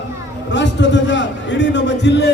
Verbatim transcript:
ರಾಷ್ಟ್ರಧ್ವಜ ಇಡೀ ನಮ್ಮ ಜಿಲ್ಲೆ